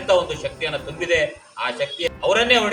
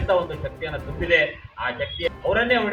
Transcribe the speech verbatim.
ಒಂದು ಶಕ್ತಿಯನ್ನು ತುಂಬಿದೆ. ಆ ಶಕ್ತಿ ಅವರನ್ನೇ